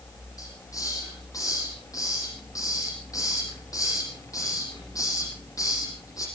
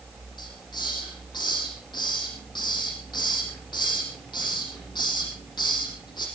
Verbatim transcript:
(no speech)